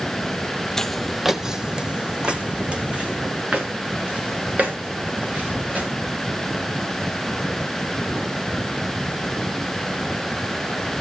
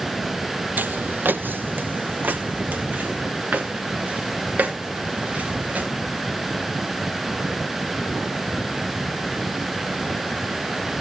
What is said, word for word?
(no speech)